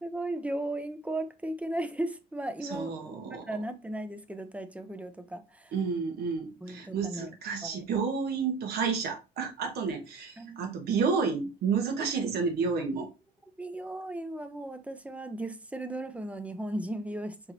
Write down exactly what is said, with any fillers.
すごい病院怖くていけないです。まあ今まだそなってないですけど、体調不良とか、う。うんうん。病院とかね、難しい。怖い。病院と歯医者。ああとね、あと美容院。難しいですよね、美容院も。美容院はもう私はデュッセルドルフの日本人美容室